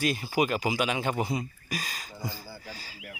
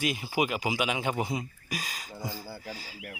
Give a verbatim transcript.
ที่พูดกับผมตอนนั้นครับผมกันแบบ